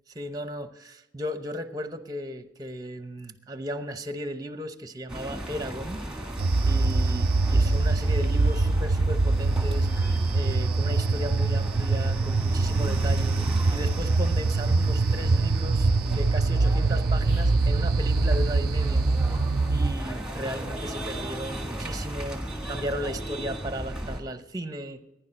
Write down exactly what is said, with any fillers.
Sí, no, no. Yo, yo recuerdo que, que, mm, había una serie de libros que se llamaba Eragon y, y son una serie de libros súper, súper potentes, eh, con una historia muy amplia, con muchísimo detalle. Y después condensaron los tres libros de casi ochocientas páginas en una película de una hora y media. Y realmente se perdieron muchísimo, cambiaron la historia para adaptarla al cine.